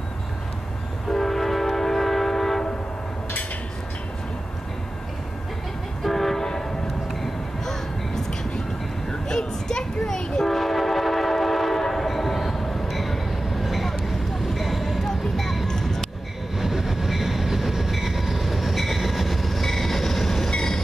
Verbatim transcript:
It's decorated! Don't do that!